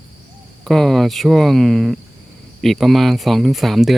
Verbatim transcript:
ก็ช่วงอีกประมาณ สองถึงสาม เดือน